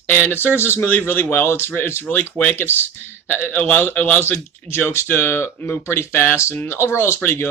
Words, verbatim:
and it serves this movie really well. It's re it's really quick. It's it allows allows the jokes to move pretty fast, and overall it's pretty good.